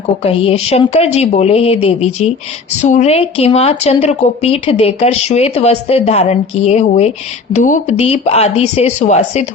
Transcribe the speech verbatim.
को कहिए। शंकर जी बोले, हे देवी जी, सूर्य किंवा चंद्र को पीठ देकर श्वेत वस्त्र धारण किए हुए, धूप दीप आदि से सुवासित